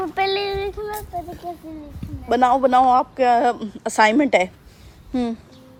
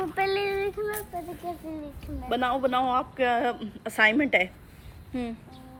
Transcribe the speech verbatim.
पहले लिखना, पहले कैसे लिखना? बनाओ बनाओ, आपका असाइनमेंट है। हम्म